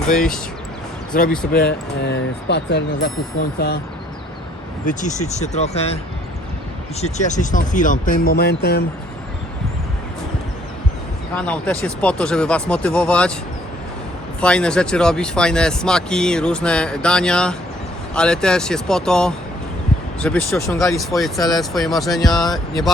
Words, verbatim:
wyjść, zrobić sobie spacer na zachód słońca, wyciszyć się trochę i się cieszyć tą chwilą, tym momentem. Kanał też jest po to, żeby Was motywować, fajne rzeczy robić, fajne smaki, różne dania, ale też jest po to, żebyście osiągali swoje cele, swoje marzenia. Nie